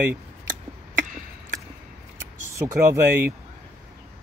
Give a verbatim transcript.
cukrowej